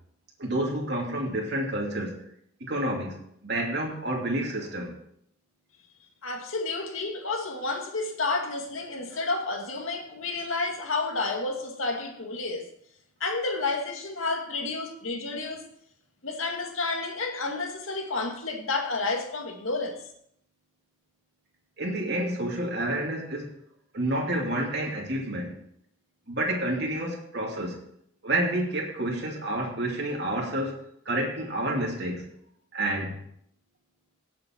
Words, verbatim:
Those who come from different cultures, economics, background, or belief system. Absolutely, because once we start listening instead of assuming, we realize how diverse society truly is. And the realization helps reduce prejudice, misunderstanding, and unnecessary conflict that arise from ignorance. In the end, social awareness is not a one time achievement, but a continuous process where we keep questions our questioning ourselves, correcting our mistakes, and